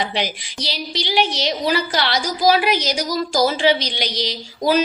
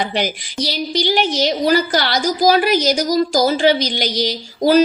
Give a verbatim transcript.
என் பிள்ளையே, உனக்கு அது போன்ற எதுவும் தோன்றவில்லையே. உன்